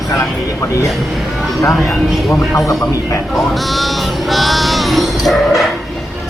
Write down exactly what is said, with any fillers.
กำลังดีพอดีอ่ะกินได้อ่ะเพราะว่ามันเท่ากับบะหมี่แปดก้อน